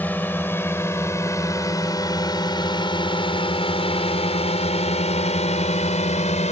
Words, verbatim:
(no speech)